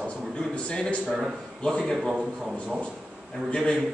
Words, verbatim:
So we're doing the same experiment, looking at broken chromosomes, and we're giving